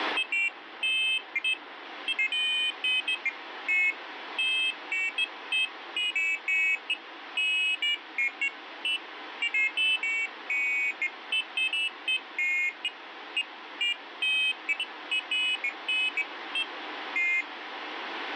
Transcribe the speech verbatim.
(no speech)